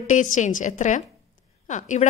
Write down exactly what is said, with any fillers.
Voltage change എത്രയാണ്? ആ ഇവിടെ